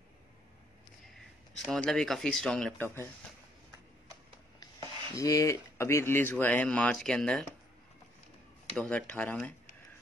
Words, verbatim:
इसका मतलब ये काफ़ी स्ट्रॉन्ग लैपटॉप है। ये अभी रिलीज़ हुआ है मार्च के अंदर दो हज़ार अठारह में।